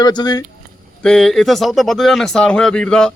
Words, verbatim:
ਵਿੱਚ ਜੀ। ਤੇ ਇੱਥੇ ਸਭ ਤੋਂ ਵੱਧ ਜਿਹੜਾ ਨੁਕਸਾਨ ਹੋਇਆ ਵੀਰ ਦਾ